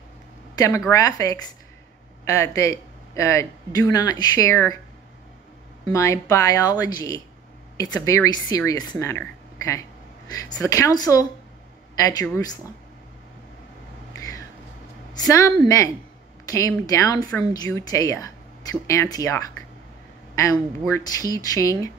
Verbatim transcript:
demographics uh, that uh, do not share my biology, it's a very serious matter, okay? So the council at Jerusalem. Some men came down from Judea to Antioch and were teaching